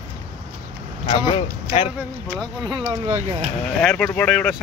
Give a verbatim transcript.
हाम्रो एयरपोर्टबाट एउटा